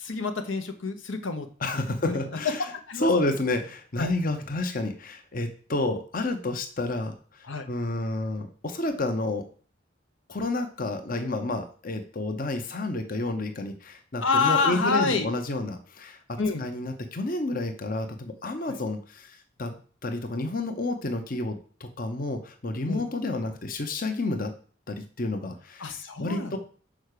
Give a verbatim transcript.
次また転職するかもそうですね。何が確かにえっとあるとしたら、はいうーんおそらくあのコロナ禍が今、まあえっとだいさん類かよん類かになって、もうインフルエンザと同じような扱いになって、去年ぐらいから例えばアマゾンだったりとか日本の大手の企業とかものリモートではなくて出社義務だったりっていうのが割と